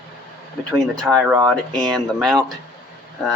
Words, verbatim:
between the tie rod and the mount.